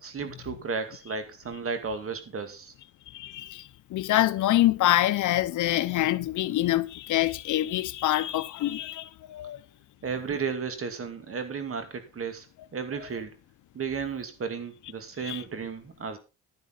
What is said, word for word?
slip through cracks like sunlight always does. Because no empire has uh, hands big enough to catch every spark of truth. Every railway station, every marketplace, every field began whispering the same dream as